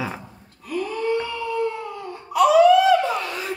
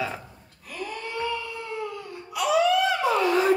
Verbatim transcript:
Oh my